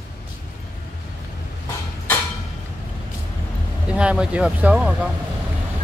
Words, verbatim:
Trên hai mươi triệu hộp số mà con.